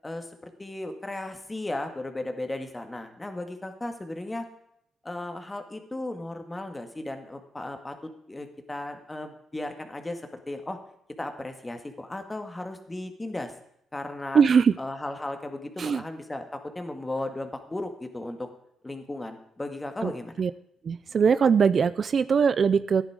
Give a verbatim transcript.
eee, seperti kreasi ya, berbeda-beda di sana. Nah, bagi Kakak sebenarnya, eee, hal itu normal nggak sih dan, eee, pa patut, eee, kita, eee, biarkan aja seperti, "Oh, kita apresiasi kok," atau harus ditindas? Karena, eee, hal-hal kayak begitu malahan bisa takutnya membawa dampak buruk gitu untuk lingkungan. Bagi Kakak bagaimana? Oke. Sebenarnya kalau bagi aku sih itu lebih ke